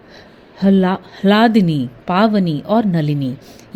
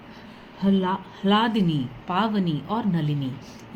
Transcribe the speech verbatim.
हला हलादिनी, पावनी और नलिनी